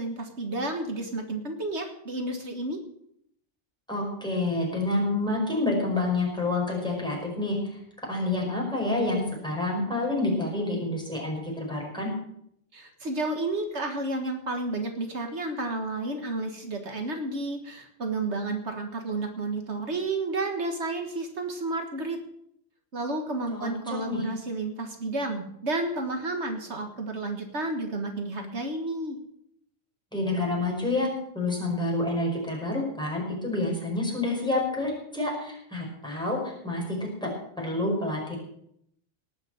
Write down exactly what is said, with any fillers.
Lintas bidang jadi semakin penting ya di industri ini. Oke, dengan makin berkembangnya peluang kerja kreatif nih, keahlian apa ya yang sekarang paling dicari di industri energi terbarukan? Sejauh ini keahlian yang paling banyak dicari antara lain analisis data energi, pengembangan perangkat lunak monitoring, dan desain sistem smart grid. Lalu kemampuan Cocok nih. kolaborasi lintas bidang dan pemahaman soal keberlanjutan juga makin dihargai nih. Di negara maju ya, lulusan baru energi terbarukan itu biasanya sudah siap kerja atau masih tetap perlu pelatihan.